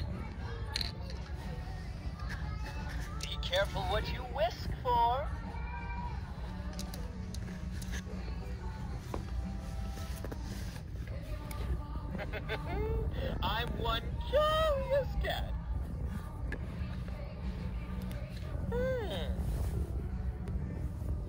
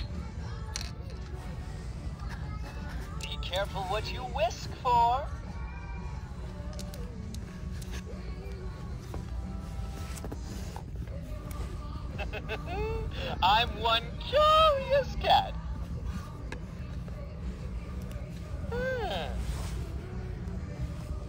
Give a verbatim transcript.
Be careful what you whisk for. I'm one curious cat. Hmm.